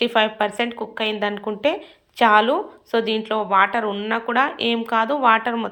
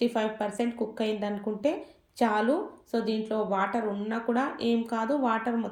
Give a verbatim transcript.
Fifty five percent cook అయింది అనుకుంటే చాలు. సో దీంట్లో వాటర్ ఉన్నా కూడా ఏం కాదు, వాటర్